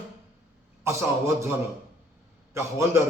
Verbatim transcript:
असा आवाज झाला. त्या हवालदार